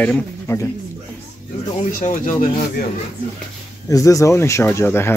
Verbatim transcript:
Okay. This is the only shower gel they have here. Is this the only shower gel they have?